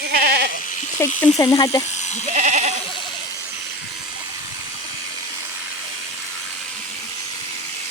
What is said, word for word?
Çektim seni hadi.